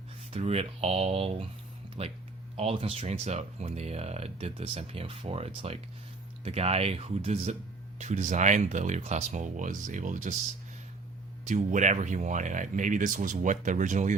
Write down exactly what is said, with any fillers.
threw it all, like all the constraints out when they uh, did this N P M four. It's like the guy who does who designed the Leo Class mode was able to just do whatever he wanted. I, maybe this was what the original